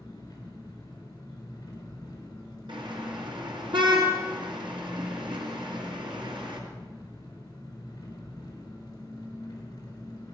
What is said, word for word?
(no speech)